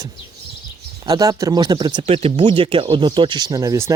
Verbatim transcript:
Адаптер можна прицепити будь-яке одноточечне навісне